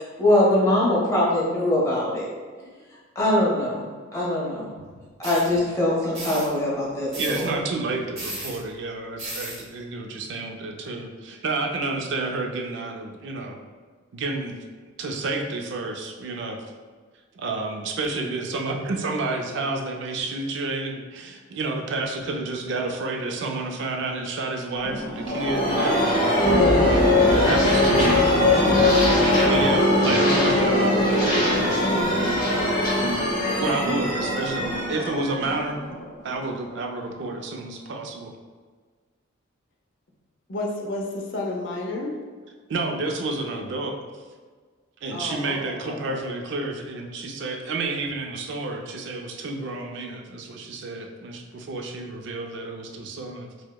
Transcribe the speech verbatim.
Well, the mama probably knew about it. I don't know. I don't know. I just felt some type of way about that. Yeah, it's not too late to report it. Yeah, I, I, I get what you're saying with that too. Now I can understand her getting out of, you know, getting to safety first. You know, um, especially if it's somebody in somebody's house, they may shoot you. And, you know, the pastor could have just got afraid that someone would find out and shot his wife and the kid. That's just the truth. If it was a matter, I would I would report as soon as possible. Was was the son a minor? No, this was an adult, and oh, she made that okay. perfectly clear. And she said, I mean, even in the story, she said it was two grown men. That's what she said when she, before she revealed that it was two sons.